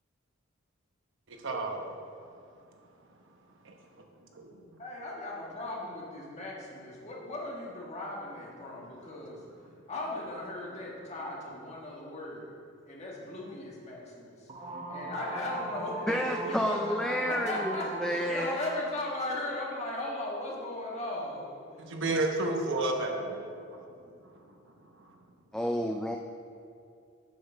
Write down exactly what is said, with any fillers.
Guitar. Hey, I got a problem with this Maximus. What what are you deriving that from? Because I only done heard that tied to one other word, and that's Bluebeard's Maximus. And I, I don't know. That's hilarious, man. So every time I heard it, I'm like, hold on, what's going on? Did you be that truthful, man? Oh, wrong.